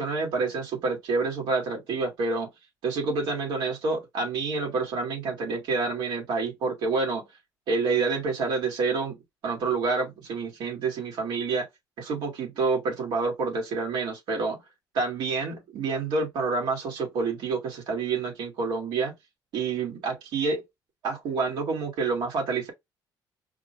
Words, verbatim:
me parecen súper chéveres, súper atractivas, pero te soy completamente honesto, a mí en lo personal me encantaría quedarme en el país porque, bueno, eh, la idea de empezar desde cero en otro lugar, sin mi gente, sin mi familia, es un poquito perturbador por decir al menos, pero también viendo el panorama sociopolítico que se está viviendo aquí en Colombia y aquí eh, a jugando como que lo más fatalista